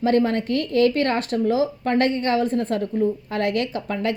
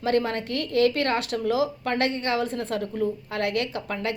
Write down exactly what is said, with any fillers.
మరి మనకి ఏపీ రాష్ట్రంలో పండగకి కావాల్సిన సరుకులు అలాగే పండగ